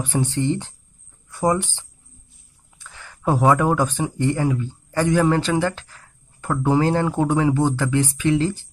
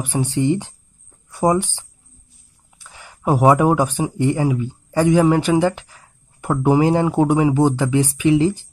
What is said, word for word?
Option C is false. Now what about option A and B? As we have mentioned that for domain and codomain both, the base field is